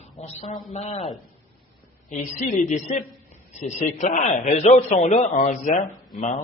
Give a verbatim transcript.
on se sent mal. Et ici, les disciples, c'est, c'est clair, eux autres sont là en disant, mange.